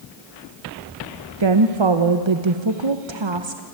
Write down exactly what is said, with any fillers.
Then follow the difficult task